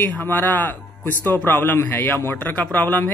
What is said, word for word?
हमारा कुछ तो प्रॉब्लम है, या मोटर का प्रॉब्लम है